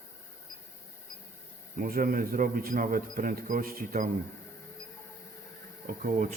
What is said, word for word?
Możemy zrobić nawet prędkości tam około